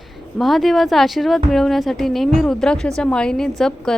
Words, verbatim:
महादेवाचा आशीर्वाद मिळवण्यासाठी नेहमी रुद्राक्षाच्या माळेने जप करा.